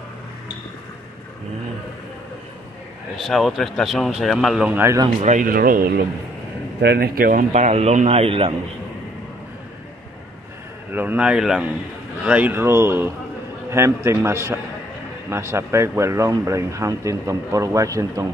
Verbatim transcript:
Esa otra estación se llama Long Island Railroad, los trenes que van para Long Island. Long Island Railroad, Hampton, Massapequa, Lombre, Huntington, Port Washington.